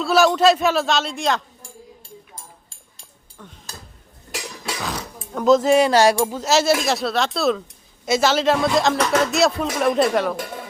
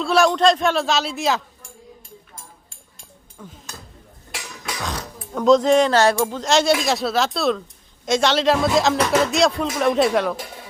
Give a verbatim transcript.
গুলা উঠাই ফেলো জালি দিয়া বোঝে না গো। এই যে এদিকে আসো রাতুল, এই জালিটার মধ্যে আপনি করে দিয়া ফুলগুলো উঠাই ফেলো।